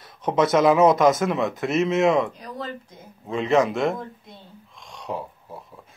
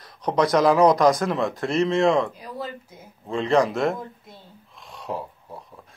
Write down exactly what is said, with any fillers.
خب بچه‌لرنا otasi nima? Tirikmi yo? O'libdi. O'lgandi? O'ldi. Xo'p, xo'p, xo'p.